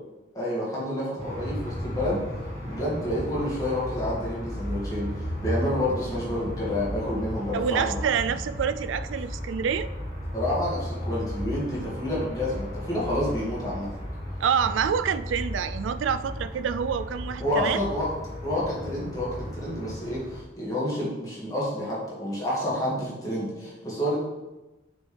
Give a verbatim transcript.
ايوه الحمد لله فتحوا قريب في وسط البلد. بجد بقيت كل شويه بطلع اعدي اجيب لي سندوتشين. بيعملوا برضه سماش برجر، يعني باكل منهم طب برضه ونفس ساعات. نفس كواليتي الاكل اللي في اسكندريه؟ صراحه نفس الكواليتي، ويدي تفويله بالجزمه، التفويله خلاص بيموت عامه. اه ما هو كان ترند يعني، هو طلع فتره كده هو وكم واحد هو اصلا كمان. هو هو كان ترند، هو كان ترند بس ايه، يعني هو مش ال- مش الاصلي حتى، هو مش احسن حد في الترند، بس هو